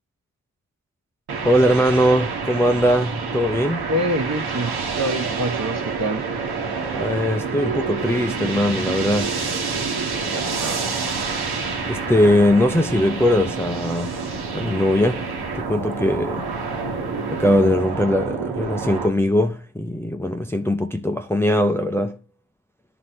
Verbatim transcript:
Hola hermano, ¿cómo anda? ¿Todo bien? Eh, Luchi, todo bien, Pancho, ¿vos qué tal? Eh, estoy un poco triste, hermano, la verdad. ¿Qué pasó? Este, no sé si recuerdas a, a mi novia. Te cuento que acaba de romper la relación conmigo y bueno, me siento un poquito bajoneado, la verdad.